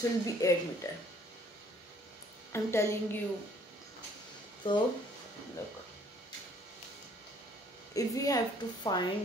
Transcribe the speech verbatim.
will be eight meter. I'm telling you. So look, if we have to find